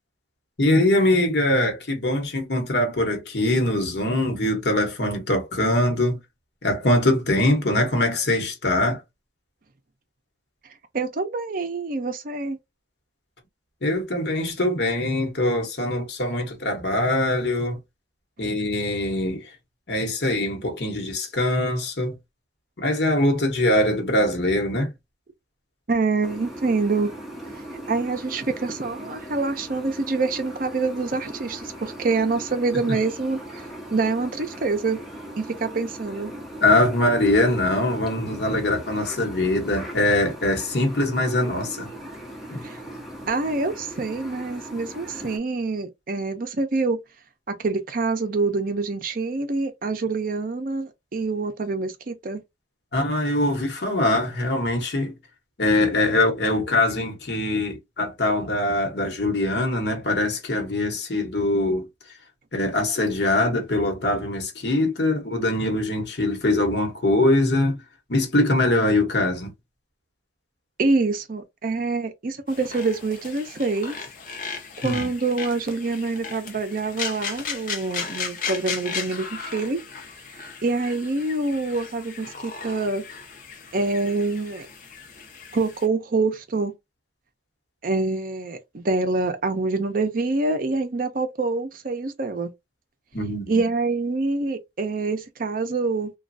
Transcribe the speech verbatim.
E aí, amiga, que bom te encontrar por aqui no Zoom, vi o telefone tocando. Há quanto tempo, né? Como é que você está? Eu tô bem, e você? Eu também estou bem, tô só no, só muito trabalho e é isso aí, um pouquinho de descanso, mas é a luta diária do brasileiro, né? É, entendo. Aí a gente fica só relaxando e se divertindo com a vida dos artistas, porque a nossa vida mesmo dá uma tristeza em ficar pensando. Ave Maria, não, vamos nos alegrar com a nossa vida. É, é simples, mas é nossa. Ah, eu sei, mas mesmo assim, é, você viu aquele caso do Danilo Gentili, a Juliana e o Otávio Mesquita? Ah, eu ouvi falar, realmente é, é, é, é o caso em que a tal da, da Juliana, né, parece que havia sido é, assediada pelo Otávio Mesquita, o Danilo Gentili fez alguma coisa. Me explica melhor aí o caso. Isso, é, isso aconteceu em dois mil e dezesseis, Hum. quando a Juliana ainda trabalhava lá no, no programa do Danilo Gentili. E aí o Otávio Mesquita é, colocou o rosto é, dela aonde não devia e ainda apalpou os seios dela. E Hum. aí, é, esse caso.